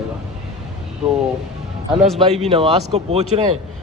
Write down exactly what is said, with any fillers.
तो अनस भाई भी नमाज को पहुंच रहे हैं